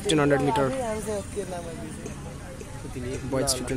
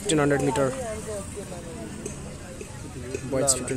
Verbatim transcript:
fifteen hundred meter boys fifteen